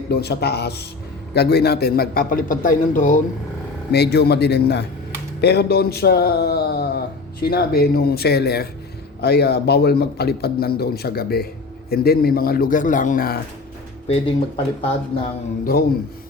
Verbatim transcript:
doon sa taas. Gagawin natin, magpapalipad tayo ng drone. Medyo madilim na. Pero doon sa sinabi nung seller ay uh, bawal magpalipad ng drone sa gabi. And then may mga lugar lang na pwedeng magpalipad ng drone.